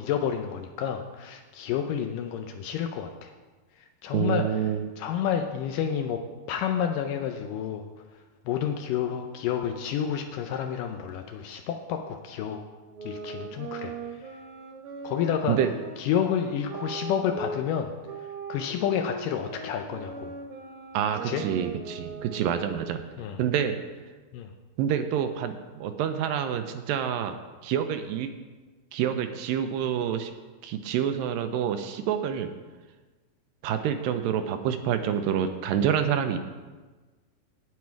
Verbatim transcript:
잊어버리는 거니까 기억을 잊는 건 좀 싫을 것 같아. 정말 오, 정말 인생이 뭐 파란만장해가지고 모든 기억, 기억을 지우고 싶은 사람이라면 몰라도 십억 받고 기억 잃기는 좀 그래. 거기다가 근데, 기억을 잃고 십억을 받으면 그 십억의 가치를 어떻게 알 거냐고. 아, 그치? 그치, 그치. 그치, 맞아, 맞아. 응. 근데, 응. 근데 또 반- 어떤 사람은 진짜 기억을 잃, 기억을 지우고, 싶- 기- 지우서라도 십억을 받을 정도로, 받고 싶어 할 정도로 간절한 사람이